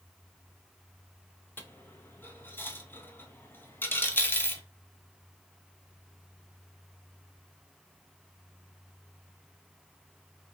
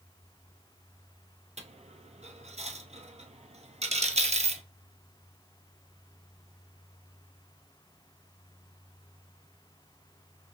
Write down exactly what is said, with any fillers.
(no speech)